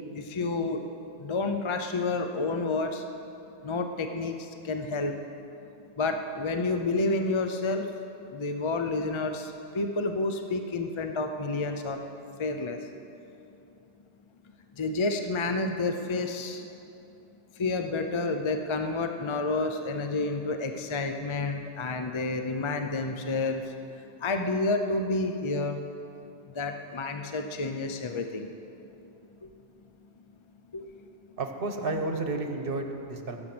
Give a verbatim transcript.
If you don't trust your own words, no techniques can help. But when you believe in yourself, the world listeners, people who speak in front of millions are fearless. They just manage their face fear better, they convert nervous energy into excitement and they remind themselves, I deserve to be here. That mindset changes everything. Of course, I also really enjoyed this conversation.